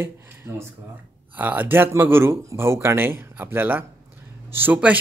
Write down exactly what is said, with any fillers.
नमस्कार. अध्यात्मगुरू भाऊ काणे आपल्याला सोप्या